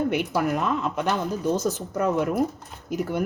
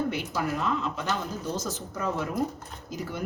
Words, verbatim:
Wait பண்ணலாம். அப்போ தான் வந்து தோசை சூப்பராக வரும். இதுக்கு வந்து